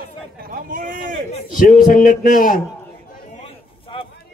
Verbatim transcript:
शिवसंघटना